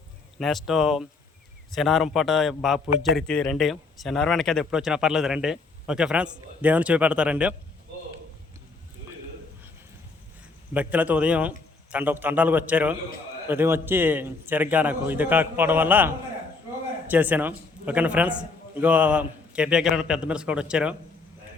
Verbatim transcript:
Next శనివారం పూట బాగా పూజ జరుగుతుంది, రండి. శనివారానికి అది ఎప్పుడు వచ్చినా పర్లేదు, రండి. ఓకే ఫ్రెండ్స్, దేవుని చూపెడతారండి. భక్తులతో ఉదయం తండ తండాలకు వచ్చారు. ఉదయం వచ్చి సరిగ్గా నాకు ఇది కాకపోవడం వల్ల చేశాను. ఓకేనా ఫ్రెండ్స్, ఇంకో కేపీ గారు పెద్ద మిరస్ కూడా వచ్చారు.